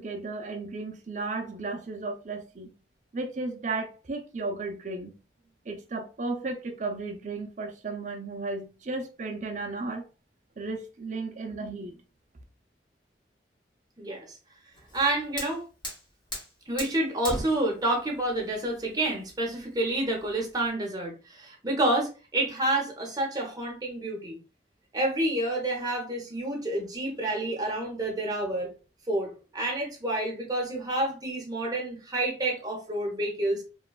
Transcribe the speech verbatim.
together and drinks large glasses of lassi, which is that thick yogurt drink. It's the perfect recovery drink for someone who has just spent an hour wrestling in the heat. Yes. And you know, we should also talk about the deserts again, specifically the Kolistan desert, because it has a, such a haunting beauty. Every year they have this huge jeep rally around the Deravar fort, and it's wild because you have these modern high tech off road vehicles